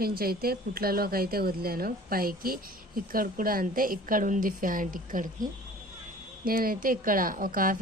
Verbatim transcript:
నుంచి అయితే కుట్లలోకి అయితే వదిలాను పైకి. ఇక్కడ కూడా అంతే, ఇక్కడ ఉంది ఫ్యాంట్ ఇక్కడికి. నేనైతే ఇక్కడ ఒక హాఫ్